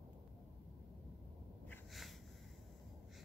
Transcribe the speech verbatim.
(no speech)